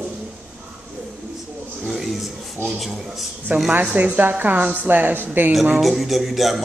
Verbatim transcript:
Real easy. Four joints. So myspace dot com slash Damo. w w w dot